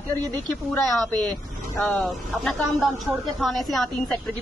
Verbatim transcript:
और ये देखिए पूरा यहाँ पे आ, अपना काम दाम छोड़ के थाने से यहाँ तीन सेक्टर की